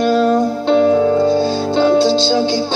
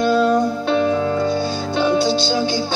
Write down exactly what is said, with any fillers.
Tanto ciò che